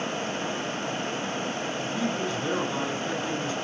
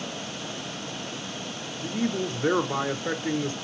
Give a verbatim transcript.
Evils thereby affecting this